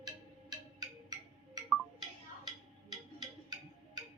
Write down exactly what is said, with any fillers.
(no speech)